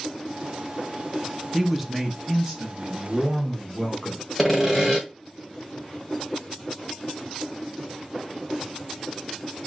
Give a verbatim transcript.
He was made instantly and warmly welcome.